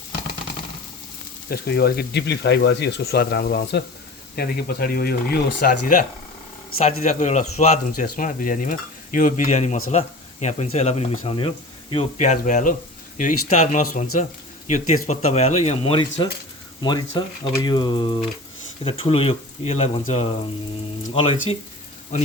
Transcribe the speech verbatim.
यसको यो अलिकति डिपली फ्राई भएपछि यसको स्वाद राम्रो आउँछ। त्यहाँदेखि पछाडि यो यो साजिरा साजिराको एउटा स्वाद हुन्छ यसमा बिरयानीमा। यो बिरयानी मसला यहाँ पनि छ, यसलाई पनि मिसाउने हो। यो प्याज भइहाल्यो, यो स्टार नस भन्छ, यो तेजपत्ता भइहाल्यो, यहाँ मरिच छ मरिच छ अब यो यता ठुलो यो यसलाई भन्छ अलैँची।